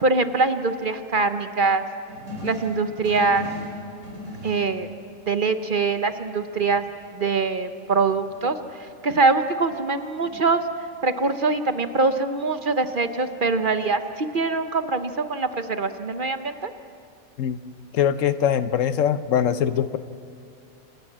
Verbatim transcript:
Por ejemplo, las industrias cárnicas, las industrias eh, de leche, las industrias de productos, que sabemos que consumen muchos recursos y también producen muchos desechos, pero en realidad sí tienen un compromiso con la preservación del medio ambiente. Mm, Creo que estas empresas van a ser tus